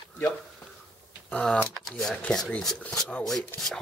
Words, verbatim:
Yep. Um, yeah, I can't read this. Oh, wait.